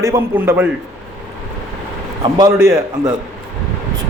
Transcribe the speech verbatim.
வடிவம் பூண்டவள். அம்பாளுடைய அந்த